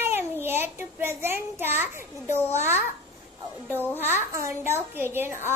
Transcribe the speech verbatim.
I am here to present a Doha Doha under occasion of